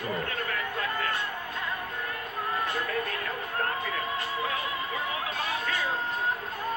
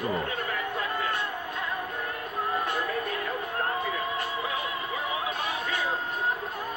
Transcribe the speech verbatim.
In events like this, there may be no stopping it. Well, we're on the mound here.